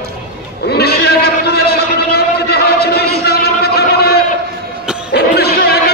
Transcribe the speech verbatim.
উনিশশো একাত্তরের